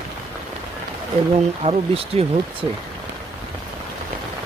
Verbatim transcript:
এবং আরও বৃষ্টি হচ্ছে।